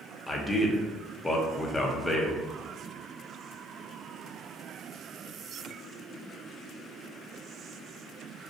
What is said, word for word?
I did, but without avail.